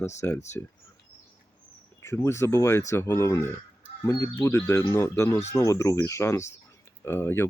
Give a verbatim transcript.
на серці. Чомусь забувається головне. Мені буде дано, дано знову другий шанс. Я